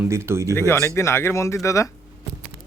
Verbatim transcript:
মন্দির তৈরি হয়েছে। অনেকদিন আগের মন্দির দাদা?